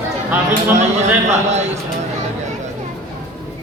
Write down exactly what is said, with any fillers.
Hafiz Muhammad Huzaifa.